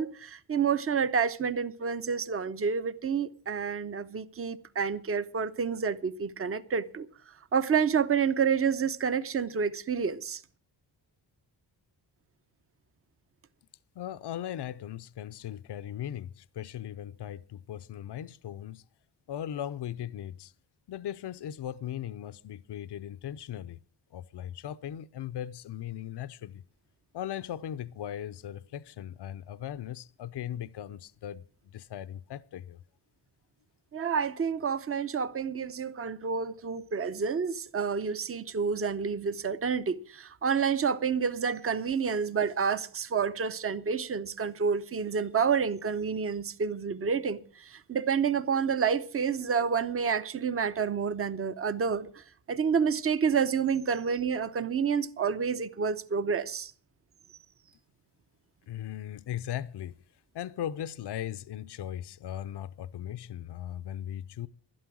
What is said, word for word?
Emotional attachment influences longevity, and uh, we keep and care for things that we feel connected to. Offline shopping encourages this connection through experience. Uh, online items can still carry meaning, especially when tied to personal milestones or long waited needs. The difference is what meaning must be created intentionally. Offline shopping embeds a meaning naturally. Online shopping requires a reflection, and awareness again becomes the deciding factor here. Yeah, I think offline shopping gives you control through presence. Uh, you see, choose, and leave with certainty. Online shopping gives that convenience but asks for trust and patience. Control feels empowering, convenience feels liberating. Depending upon the life phase, uh, one may actually matter more than the other. I think the mistake is assuming conveni- uh, convenience always equals progress. Mm, exactly. And progress lies in choice, uh, not automation. Uh, when we choose